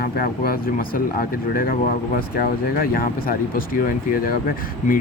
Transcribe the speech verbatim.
यहाँ पे आपके पास जो मसल आके जुड़ेगा वो आपके पास क्या हो जाएगा, यहाँ पे सारी पोस्टीरियर और इंफीरियर जगह पे